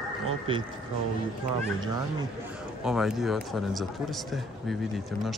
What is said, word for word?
Opet, kao i u Plavoj džamiji, ovaj dio je otvoren za turiste. Vi vidite mnoštvo